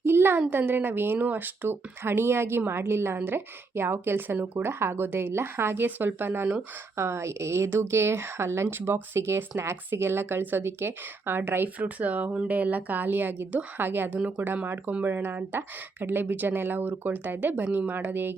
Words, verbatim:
ಇಲ್ಲ ಅಂತಂದರೆ ನಾವೇನೂ ಅಷ್ಟು ಹಣಿಯಾಗಿ ಮಾಡಲಿಲ್ಲ ಅಂದರೆ ಯಾವ ಕೆಲಸನೂ ಕೂಡ ಆಗೋದೇ ಇಲ್ಲ. ಹಾಗೆ ಸ್ವಲ್ಪ ನಾನು ಎದುಗೆ ಲಂಚ್ ಬಾಕ್ಸಿಗೆ ಸ್ನ್ಯಾಕ್ಸಿಗೆಲ್ಲ ಕಳಿಸೋದಕ್ಕೆ ಡ್ರೈ ಫ್ರೂಟ್ಸ್ ಉಂಡೆ ಎಲ್ಲ ಖಾಲಿಯಾಗಿದ್ದು, ಹಾಗೆ ಅದನ್ನು ಕೂಡ ಮಾಡ್ಕೊಂಬಿಡೋಣ ಅಂತ ಕಡಲೆ ಬೀಜನೆಲ್ಲ ಹುರ್ಕೊಳ್ತಾ ಇದ್ದೆ. ಬನ್ನಿ ಮಾಡೋದು ಹೇಗೆ